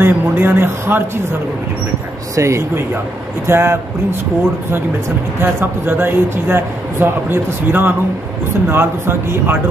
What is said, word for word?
मुंडिया ने हर चीज़ सारे को वजूद रखा है। सही ठीक होई गया। इत्थे प्रिंस कोड तुसां की मिल सकदा। इत्थे सब तो ज़्यादा ये चीज़ है तुसां अपनी तस्वीरां आनो उस नाल तुसां की आर्डर